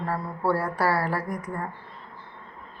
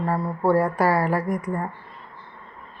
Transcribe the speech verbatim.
आम्ही पुऱ्या तळायला घेतल्या.